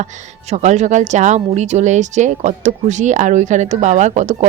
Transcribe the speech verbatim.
সকাল সকাল চা মুড়ি চলে এসছে, কত খুশি। আর ওইখানে তো বাবা কত